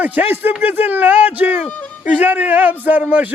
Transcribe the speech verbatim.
Kestim kızın lacı, üzeri hep sarmaşık.